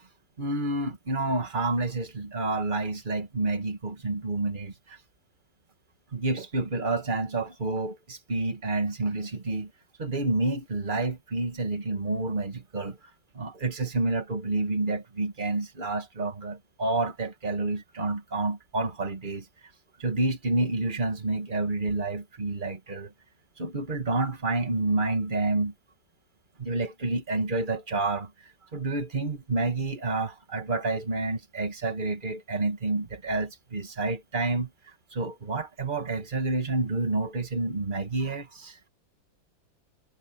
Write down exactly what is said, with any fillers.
Hmm, you know, harmless is, uh, lies like Maggie cooks in two minutes gives people a sense of hope, speed, and simplicity. So they make life feels a little more magical. Uh, it's a similar to believing that weekends last longer or that calories don't count on holidays. So these tiny illusions make everyday life feel lighter. So people don't find mind them; they will actually enjoy the charm. So do you think Maggie uh, advertisements exaggerated anything that else beside time? So what about exaggeration do you notice in Maggie ads?